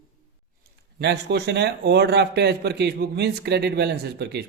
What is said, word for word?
next question है overdraft as per cash book means credit balance as per cash